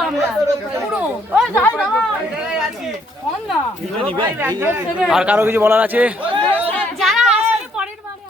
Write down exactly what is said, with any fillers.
আর কারো কিছু বলার আছে?